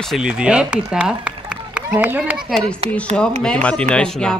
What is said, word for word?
Σελίδια. Έπειτα θέλω να ευχαριστήσω με μέσα από την καρδιά